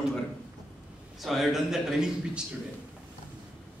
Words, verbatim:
work. So I have done the training pitch today.